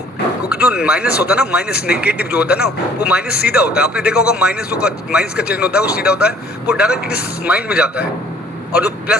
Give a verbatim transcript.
क्योंकि जो माइनस होता है ना, माइनस नेगेटिव जो होता है ना, वो माइनस सीधा होता है। आपने देखा होगा माइनस जो माइनस का चिन्ह होता है वो सीधा होता है, वो डायरेक्टली माइंड में जाता है, और जो प्लस